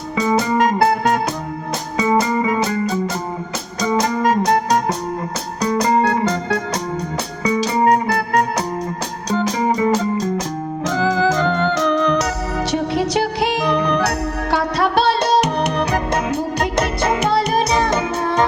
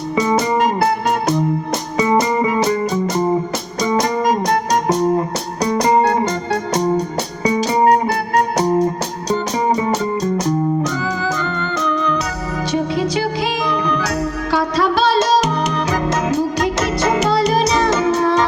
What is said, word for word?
(no speech)